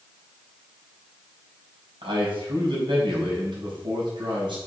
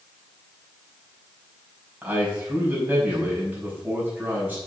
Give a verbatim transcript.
I threw the nebula into the fourth drive